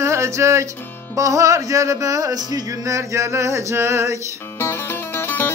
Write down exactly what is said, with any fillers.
Bahar gelmez ki günler gelecek.